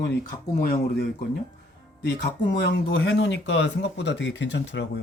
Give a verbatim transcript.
가꾸 모양으로 되어 있거든요. 이 가꾸 모양도 해놓으니까 생각보다 되게 괜찮더라고요.